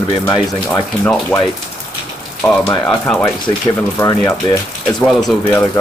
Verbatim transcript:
It'll be amazing. I cannot wait. Oh mate, I can't wait to see Kevin Levrone up there, as well as all the other guys.